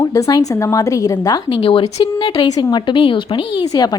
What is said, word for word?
designs இந்த மாதிரி இருந்தால் நீங்கள் ஒரு சின்ன ட்ரேசிங் மட்டுமே யூஸ் பண்ணி ஈஸியாக